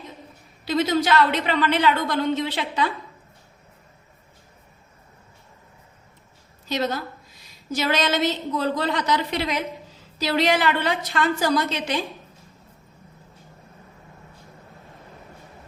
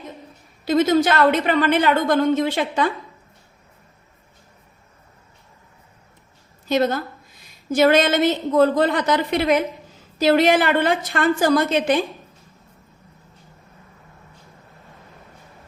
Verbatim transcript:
तुम्ही तुमच्या आवडीप्रमाणे लाडू बनवून घेऊ शकता। हे बघा, जेवढं याला मी गोल गोल हातावर फिरवेल तेवढी या लाडूला छान चमक येते।